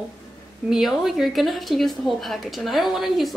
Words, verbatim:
Mio, you're gonna have to use the whole package, and I don't want to use